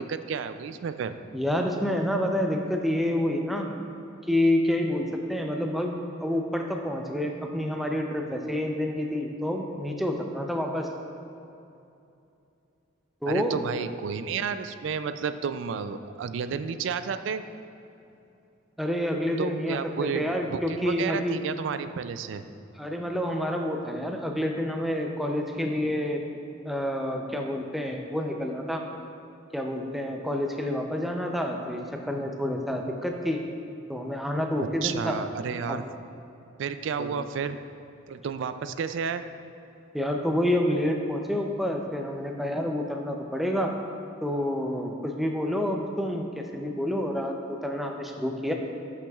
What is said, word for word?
दिक्कत क्या होगी इसमें फिर? यार इसमें है ना, पता है दिक्कत ये हुई ना कि क्या ही बोल सकते हैं, मतलब अब अब ऊपर तक पहुंच गए, अपनी हमारी ट्रिप वैसे ही एक दिन की थी, तो नीचे उतरना था वापस। तो अरे तो भाई कोई नहीं यार, इसमें मतलब तुम अ, अगले दिन नीचे आ जाते। अरे अगले तो दिन नहीं आ क्या सकते थे कोई यार, बुकिंग क्योंकि वगैरह अभी, थी क्या तुम्हारी पहले से? अरे मतलब हमारा वो था यार, अगले दिन हमें कॉलेज के लिए आ, क्या बोलते हैं वो निकलना था, क्या बोलते हैं कॉलेज के लिए वापस जाना था, तो इस चक्कर में थोड़ा सा दिक्कत थी, तो हमें आना तो उसी दिन अच्छा। था। अरे यार, अब फिर क्या हुआ फिर? फिर तुम वापस कैसे आए? यार तो वही, अब लेट पहुंचे ऊपर, फिर हमने कहा यार अब उतरना तो पड़ेगा, तो कुछ भी बोलो अब तुम कैसे भी बोलो, रात उतरना हमने शुरू किया।